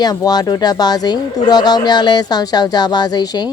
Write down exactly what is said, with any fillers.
ပြန်ပွားတိုးတက်ပါစေသူတော်ကောင်းများလည်းဆောင်ရှောက်ကြပါစေရှင်